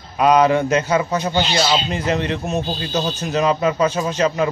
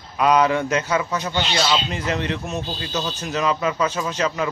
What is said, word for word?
আর দেখার পাশাপাশি আপনি যেন এরকম উপকৃত হচ্ছেন, যেন আপনার পাশাপাশি আপনার